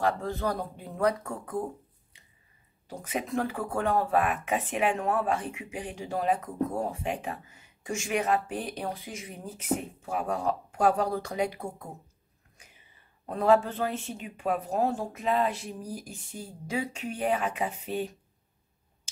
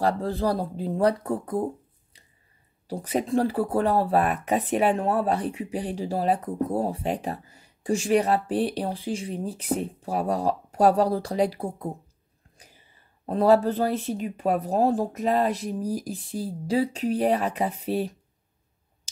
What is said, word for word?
On a besoin donc d'une noix de coco. Donc cette noix de coco là, on va casser la noix, on va récupérer dedans la coco en fait, que je vais râper et ensuite je vais mixer pour avoir, pour avoir notre lait de coco. On aura besoin ici du poivron. Donc là, j'ai mis ici deux cuillères à café